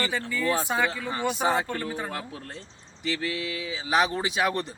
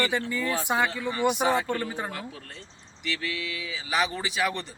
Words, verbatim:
त्यांनी सहा किलो बोस वापरलं मित्रांनो, ते बी लागवडीच्या अगोदर.